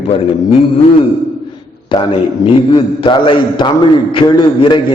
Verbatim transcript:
பாருங்க, மிகு தானே மிகு தலை தமிழ் கெழு விறகி